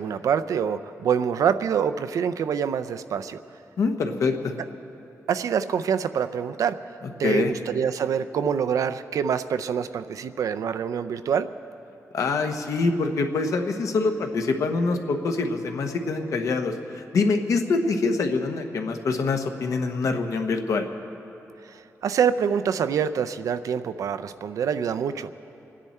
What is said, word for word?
una parte o voy muy rápido o prefieren que vaya más despacio. Mm, perfecto. Así das confianza para preguntar. ¿Te Okey. gustaría saber cómo lograr que más personas participen en una reunión virtual? Ay, sí, porque, pues, a veces solo participan unos pocos y los demás se quedan callados. Dime, ¿qué estrategias ayudan a que más personas opinen en una reunión virtual? Hacer preguntas abiertas y dar tiempo para responder ayuda mucho.